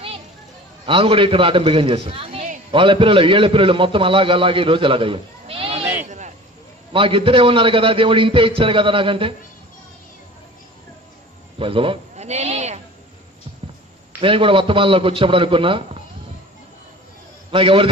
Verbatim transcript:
ఆమె కూడా ఇక్కడ రావడం బిగిన్ చేశారు. వాళ్ళ పిల్లలు ఏళ్ళ పిల్లలు మొత్తం అలాగే అలాగే ఈ రోజు ఎలాగయ్యా. మాకిద్దరే ఉన్నారు కదా, దేవుడు ఇంతే ఇచ్చారు కదా నాకంటే. ప్రజలు నేను కూడా వర్తమానంలోకి వచ్చినప్పుడు అనుకున్నా నాకు ఎవరి